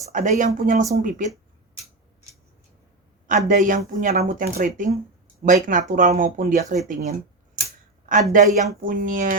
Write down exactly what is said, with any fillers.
Ada yang punya lesung pipit, ada yang punya rambut yang keriting, baik natural maupun dia keritingin. Ada yang punya